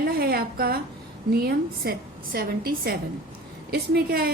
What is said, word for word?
पहला है आपका नियम सेवेंटी सेवन। इसमें क्या है